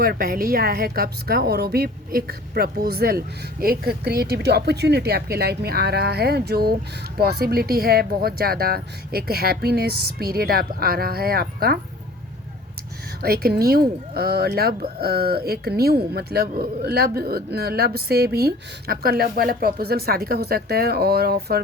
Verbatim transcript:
और पहले ही आया है कप्स का, और वो भी एक प्रपोजल, एक क्रिएटिविटी अपॉर्चुनिटी आपके लाइफ में आ रहा है, जो पॉसिबिलिटी है बहुत ज़्यादा, एक हैप्पीनेस पीरियड आप आ रहा है आपका, एक न्यू लव, एक न्यू मतलब लव लव से भी आपका लव वाला प्रपोजल शादी का हो सकता है, और ऑफर